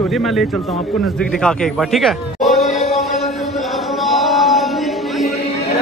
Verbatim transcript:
मैं ले चलता हूँ आपको नजदीक दिखा के एक बार, ठीक है।